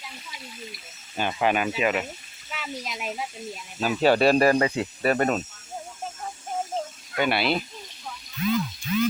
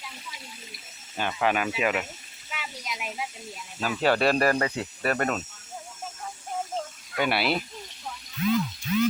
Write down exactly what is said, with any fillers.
อ่าพานำเที่ยวเลยว่ามีอะไรว่าจะมีอะไรนำเที่ยวเดินเดินไปสิเดินไปนู่นไปไหน